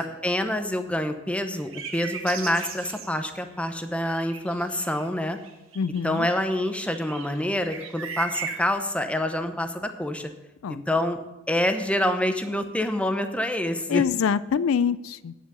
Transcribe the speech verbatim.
apenas eu ganho peso, o peso vai mais pra essa parte, que é a parte da inflamação, né. Então Uhum. ela incha de uma maneira que quando passa a calça, ela já não passa da coxa. Ó. Então, é geralmente o meu termômetro é esse. Exatamente.